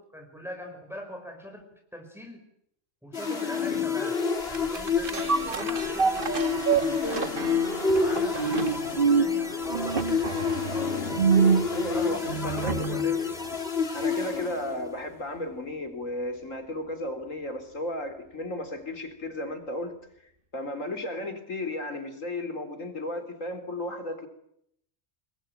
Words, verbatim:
كان كلها جنب. خد بالك هو كان شاطر في التمثيل وشاطر في الاغاني كمان. انا كده كده بحب عامر منيب وسمعت له كذا اغنيه، بس هو منه ما سجلش كتير زي ما انت قلت، فما ملوش اغاني كتير يعني، مش زي اللي موجودين دلوقتي، فاهم؟ كل واحد